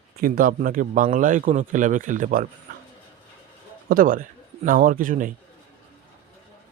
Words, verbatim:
কিন্তু আপনাকে বাংলায় কোনো ক্লাবে খেলতে পারবেন না। হতে পারে, না হওয়ার কিছু নেই।